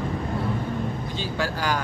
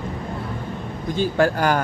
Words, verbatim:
Puji, ah